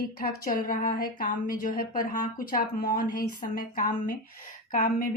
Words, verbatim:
ठीक ठाक चल रहा है काम में जो है, पर हाँ कुछ आप मौन हैं इस समय काम में काम में भी